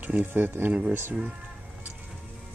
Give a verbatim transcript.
twenty-fifth anniversary.